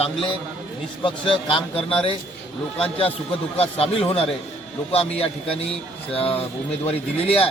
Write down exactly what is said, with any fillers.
चांगले निष्पक्ष काम करणारे, लोकांच्या सुखदुःखात सामील होणारे लोक आम्ही या ठिकाणी उमेदवारी दिलेली आहे।